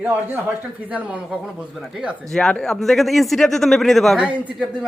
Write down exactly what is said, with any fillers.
এটা original Holstein Friesian কখনো বুঝবে না, ঠিক আছে জি। আর আপনাদের কাছে ইঞ্চি টেপ দিয়ে তো মেপে নিতে পারবেন। হ্যাঁ ইঞ্চি টেপ দিয়ে